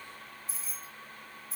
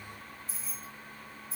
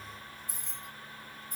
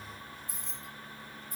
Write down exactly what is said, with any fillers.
(no speech)